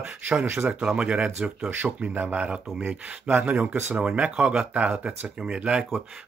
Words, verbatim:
Sajnos ezektől a magyar edzőktől sok minden várható még. Na hát nagyon köszönöm, hogy meghallgattál, ha tetszett, nyomj egy lájkot,